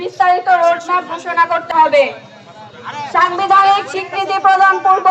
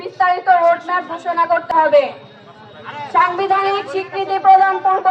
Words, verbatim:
বিস্তারিত রোডম্যাপ ঘোষণা করতে হবে। সাংবিধানিক স্বীকৃতি প্রদান পূর্ব